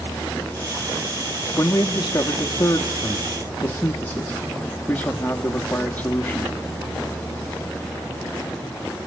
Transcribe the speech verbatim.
When we have discovered the third point, the synthesis, we shall have the required solution.